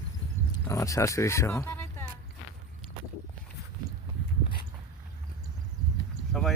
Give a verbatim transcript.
আমার শাশুড়ি সহ সবাই।